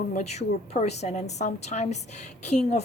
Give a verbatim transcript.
mature person, and sometimes King of